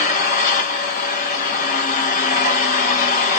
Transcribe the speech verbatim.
(no speech)